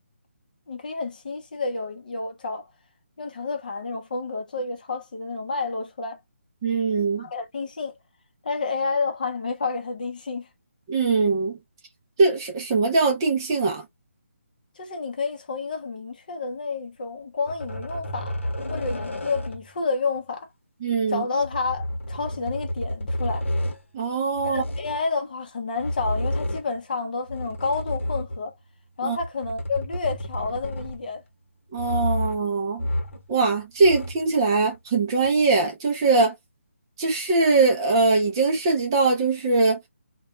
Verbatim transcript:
你可以很清晰的有有找用调色盘的那种风格做一个抄袭的那种脉络出来，然后嗯给它定性。但是 A I 的话，你没法给它定性。嗯，这什什么叫定性啊？就是你可以从一个很明确的那种光影的用法，或者一个笔触的用法，找嗯，到它抄袭的那个点出来。哦，A I 的话很难找，因为它基本上都是那种高度混合，然后哦它可能就略调了那么一点。哦，哇，这个听起来很专业，就是就是呃，已经涉及到就是